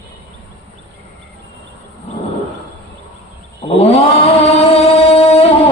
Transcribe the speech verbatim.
Allah